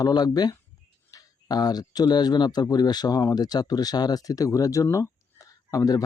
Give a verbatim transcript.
ভালো লাগবে। আর চলে আসবেন আপনার পরিবার সহ আমাদের চাঁদপুরের শাহরাস্তিতে ঘোরার জন্য। আমাদের